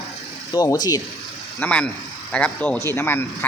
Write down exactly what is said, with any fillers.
ตัวหูฉีดน้ำมันนะครับตัวหูฉีดน้ำมัน